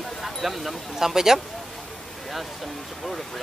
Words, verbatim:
Jam enam. Sampai jam? Ya, jam sepuluh udah pulang.